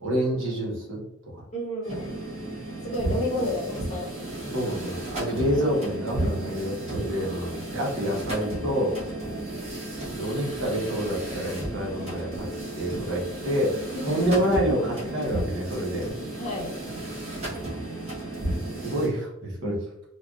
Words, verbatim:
オレンジジュースとか。うん。すごい飲み物がたくさんある。そうですね。冷蔵庫にガムが入れて、あと野菜と、お肉食べそうだったらいくらのぐらい買ってとか言って、とんでもない量買って帰るわけね、それで。はい。すごいよ。